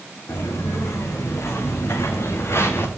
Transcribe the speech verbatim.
(no speech)